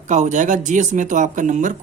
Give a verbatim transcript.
का हो जाएगा। जीएस में तो आपका नंबर